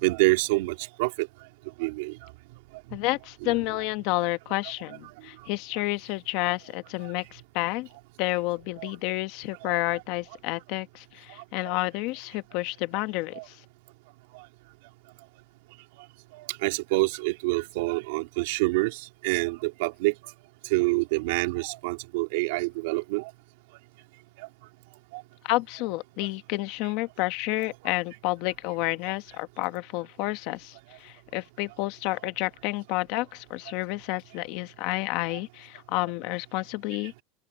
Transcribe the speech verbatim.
when there's so much profit to be made? That's the million dollar question. History suggests it's a mixed bag. There will be leaders who prioritize ethics and others who push the boundaries. I suppose it will fall on consumers and the public to demand responsible A I development. Absolutely, consumer pressure and public awareness are powerful forces. If people start rejecting products or services that use A I um, responsibly,